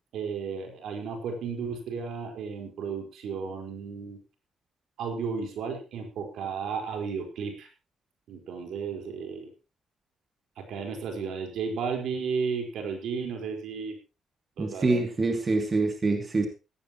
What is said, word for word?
Eh, hay una fuerte industria en producción audiovisual enfocada a videoclip. Entonces, eh, acá en nuestra ciudad es J Balvin, Karol G, no sé si lo Sí, sabes. sí, sí, sí, sí, sí.